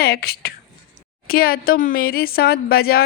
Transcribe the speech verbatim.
next, क्या तुम मेरे साथ बाजार